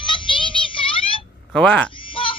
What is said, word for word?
เมื่อกี้นี่ครับเขาว่า